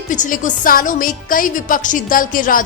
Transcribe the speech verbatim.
पिछले कुछ सालों में कई विपक्षी दल के